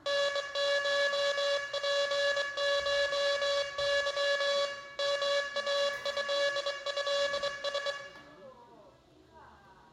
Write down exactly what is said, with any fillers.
(no speech)